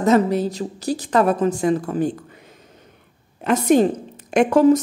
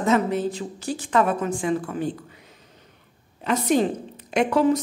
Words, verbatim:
exatamente o que estava acontecendo comigo. Assim, é como